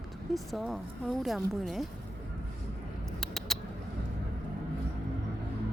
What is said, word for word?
저기 있어. 얼굴이 안 보이네.